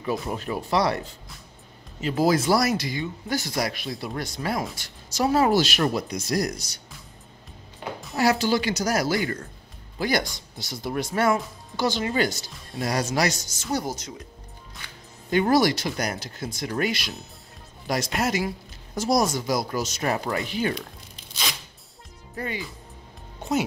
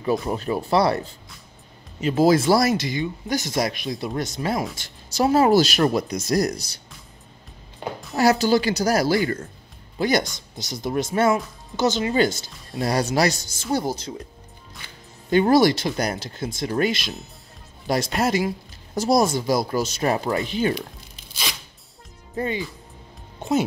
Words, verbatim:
Go for go five. Your boy's lying to you. This is actually the wrist mount, so I'm not really sure what this is. I have to look into that later. But yes, this is the wrist mount. It goes on your wrist, and it has a nice swivel to it. They really took that into consideration. Nice padding, as well as a Velcro strap right here. Very